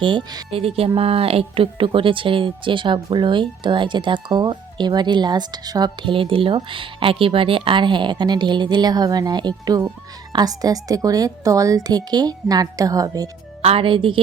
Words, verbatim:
থাকে। এদিকে মা একটু একটু করে ছেড়ে দিচ্ছে সবগুলোই। তো এই যে দেখো এবারে লাস্ট সব ঢেলে দিল একেবারে। আর হ্যাঁ, এখানে ঢেলে দিলে হবে না, একটু আস্তে আস্তে করে তল থেকে নাড়তে হবে। আর এদিকে